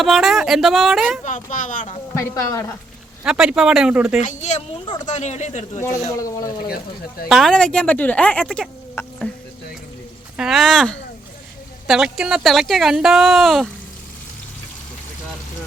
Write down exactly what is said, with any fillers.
പാവാട എന്തോ പാവാട പരിപ്പാവാട ആ പരിപ്പാവാട അങ്ങോട്ട് കൊടുത്തേ. താഴെ വെക്കാൻ പറ്റൂല. ഏ എത്തക്ക ആ തിളയ്ക്കുന്ന തിളക്ക കണ്ടോ.